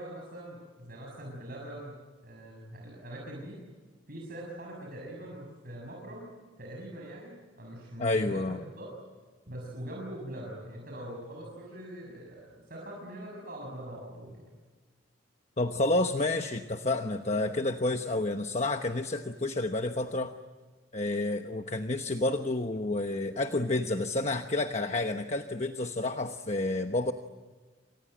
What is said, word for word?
مثلا زي مثلا بلبن، آه، الاماكن دي في سد حنفي تقريبا في مكرم تقريبا، يعني انا مش متذكر ايوه. بالظبط. بس وجنبه بلبن، يعني انت لو بتخلص كشري سد حنفي من هنا تطلع على بلبن على طول يعني. طب خلاص ماشي اتفقنا، ده كده كويس قوي. يعني الصراحه كان نفسي اكل كشري بقالي فتره. آه وكان نفسي برضو آه اكل بيتزا. بس انا هحكي لك على حاجه، انا اكلت بيتزا الصراحه في بابا